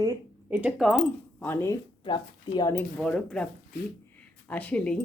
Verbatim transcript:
এটা কম, অনেক প্রাপ্তি, অনেক বড় প্রাপ্তি আসলেই।